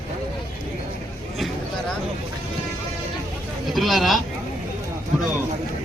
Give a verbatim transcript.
మిత్రులారా, ఇప్పుడు